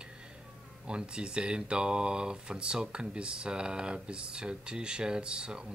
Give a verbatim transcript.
Und Sie sehen da von Socken bis, äh, bis T-Shirts